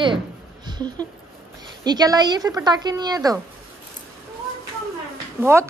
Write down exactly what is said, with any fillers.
ये क्या लाई है फिर? पटाखे नहीं है तो बहुत